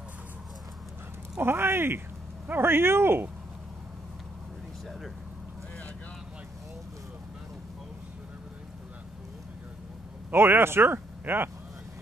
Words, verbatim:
Oh, hi. How are you? Pretty setter. Hey, I got like all the metal posts and everything for that pool. You guys want those? Oh, yeah, yeah. sure. Yeah.